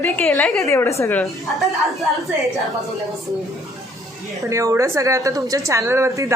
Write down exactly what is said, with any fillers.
कधी केलंय कधी एवढं सगळं? आता चालूच आहे चार पाच वर्षापासून. पण एवढं सगळं आता तुमच्या चॅनलवरती